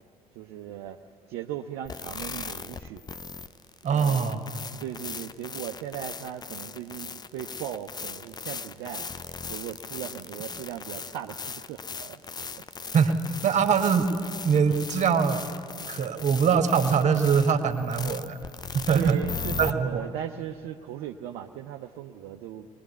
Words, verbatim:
就是节奏非常强的那种舞曲。哦。对对对，结果现在它可能最近被爆，可能是欠补钙，结果出了很多质量比较差的评测。那阿帕是你质量可我不知道差不差，但是它反正蛮火的。对，是蛮火，但是是口水歌嘛，跟它的风格都